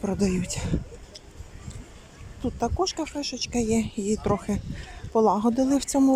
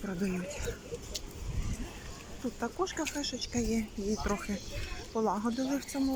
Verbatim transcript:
продають. Тут також кафешечка є, її трохи полагодили в цьому